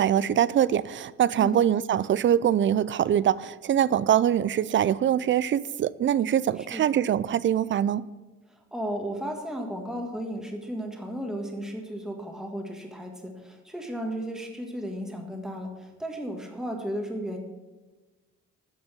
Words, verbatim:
反映了时代特点。那传播影响和社会共鸣也会考虑到。现在广告和影视剧啊也会用这些诗词，那你是怎么是。看这种跨界用法呢？哦，我发现啊，广告和影视剧呢，常用流行诗句做口号或者是台词，确实让这些诗句的影响更大了。但是有时候啊，觉得说原